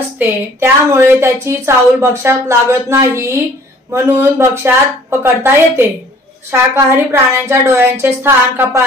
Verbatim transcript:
असते, त्यामुळे त्याची चावल भक्ष्यात लागत नाही, म्हणून भक्ष्यात पकडता येते. शाकाहारी प्राण्यांच्या डोळ्यांचे स्थान कपाळात